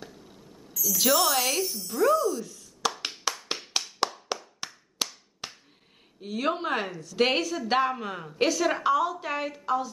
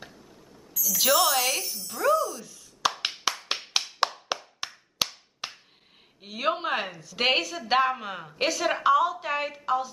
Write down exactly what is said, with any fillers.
Joyce Bruce. Jongens, deze dame is er altijd als